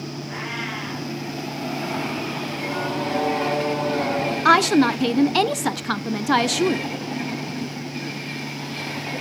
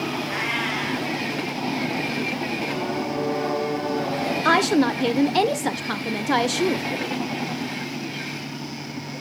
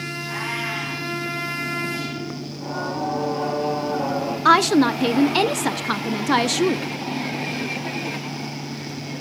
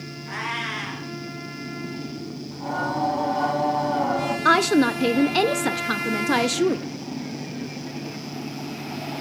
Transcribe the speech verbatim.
I shall not pay them any such compliment, I assure you.